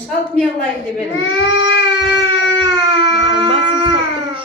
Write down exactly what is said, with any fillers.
Kalkmayalım de benim.